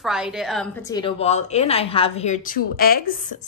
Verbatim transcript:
fried um, potato ball in. I have here two eggs.